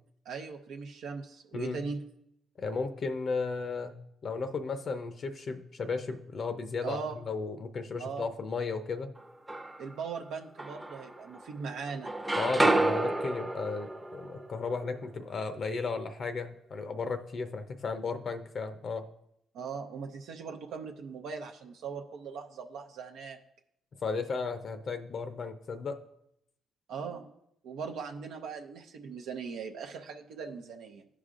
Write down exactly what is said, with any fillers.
ايوه كريم الشمس، وايه مم. تاني؟ آه، ممكن آه، لو ناخد مثلا شبشب شباشب اللي هو بزيادة، عشان اه لو ممكن الشباشب تقع في اه المية وكده. الباور بانك برضه هيبقى مفيد معانا. اه ممكن يبقى الكهرباء هناك ممكن تبقى قليلة ولا حاجة، هنبقى بره كتير فنحتاج فعلا باور بانك فعلا اه. اه وما تنساش برضه كاميرا الموبايل عشان نصور كل لحظة بلحظة هناك. فدي فعلا هتحتاج باور بانك تصدق. اه وبرضه عندنا بقى نحسب الميزانية، يبقى آخر حاجة كده الميزانية.